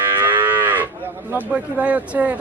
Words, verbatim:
নব্বই কি ভাই হচ্ছে